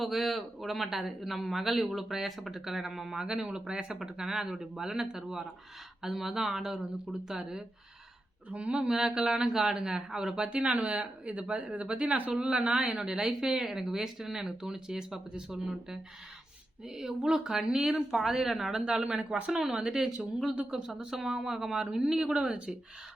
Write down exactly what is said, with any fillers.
போக விட மாட்டார். நம்ம மகள் இவ்வளோ பிரயாசப்பட்டிருக்கல, நம்ம மகன் இவ்வளோ பிரயாசப்பட்டிருக்கானே அதோடைய பலனை தருவாராம். அது மாதிரி தான் ஆண்டவர் வந்து கொடுத்தாரு. ரொம்ப மிராக்கலான காடுங்க. அவரை பற்றி நான் இதை ப இதை பற்றி நான் சொல்லலைன்னா என்னுடைய லைஃபே எனக்கு வேஸ்ட்டுன்னு எனக்கு தோணுச்சு ஏசப்பா பற்றி சொல்லணுன்ட்டு. எவ்வளோ கண்ணீரும் பாதையில் நடந்தாலும் எனக்கு வசனம் ஒன்று வந்துட்டே இருந்துச்சு, உங்கள் துக்கம் சந்தோஷமாக மாறும். இன்றைக்கி கூட வந்துச்சு,